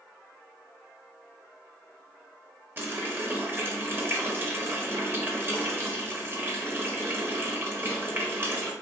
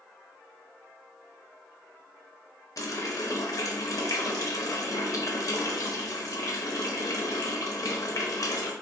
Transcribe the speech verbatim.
(no speech)